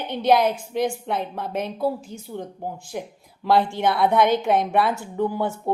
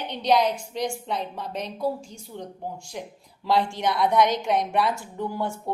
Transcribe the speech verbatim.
India express ફ્લાઇટમાં બેંકોકથી સુરત પહોંચશે. માહિતીના આધારે ક્રાઇમ બ્રાન્ચ ડુમસ